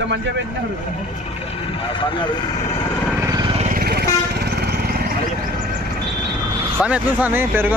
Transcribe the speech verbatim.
Manja benar. Samet lu sana pergi.